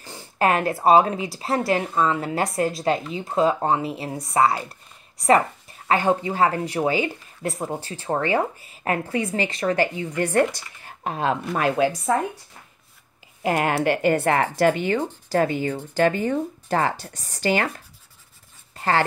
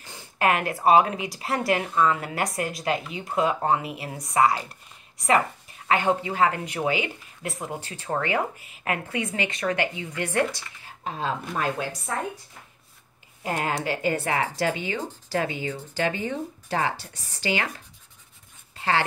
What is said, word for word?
And it's all going to be dependent on the message that you put on the inside. So I hope you have enjoyed this little tutorial, and please make sure that you visit uh, my website, and it is at w w w dot stamp